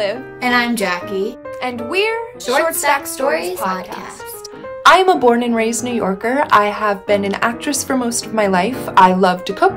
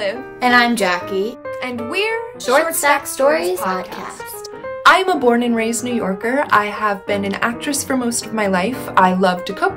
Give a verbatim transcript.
And I'm Jackie. And we're Short, Short Stack Stories Podcast. I'm a born and raised New Yorker. I have been an actress for most of my life. I love to cook.